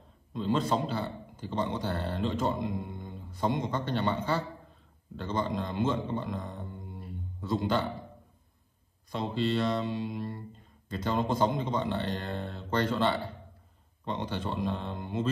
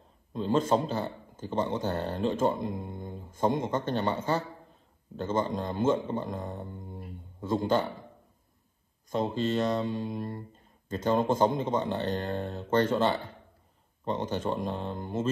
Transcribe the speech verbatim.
bị mất sóng chẳng hạn thì các bạn có thể lựa chọn sóng của các cái nhà mạng khác để các bạn mượn, các bạn dùng tạm. Sau khi Viettel nó có sóng thì các bạn lại quay trở lại, các bạn có thể chọn Mobile.